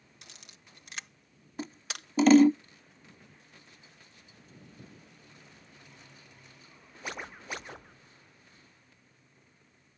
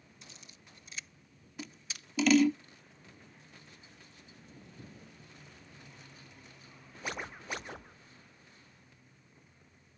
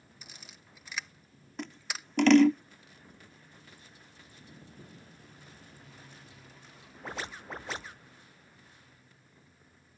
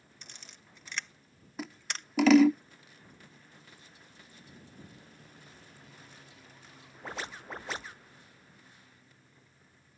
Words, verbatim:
(no speech)